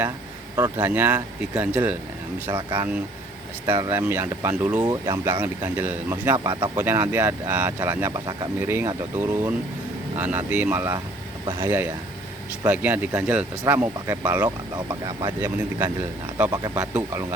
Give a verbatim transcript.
rodanya diganjel, misalkan setir rem yang depan dulu, yang belakang diganjel. Maksudnya apa? Takutnya nanti ada jalannya pas agak miring atau turun, nanti malah bahaya ya. Sebaiknya diganjel, terserah mau pakai balok atau pakai apa aja, yang penting diganjel, atau pakai batu kalau nggak